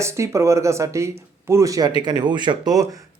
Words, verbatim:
S T प्रवर्गासाठी पुरुष या ठिकाणी होऊ शकतो.